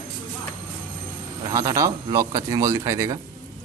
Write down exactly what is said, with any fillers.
और हाथ हटाओ, लॉक का सिंबल दिखाई देगा।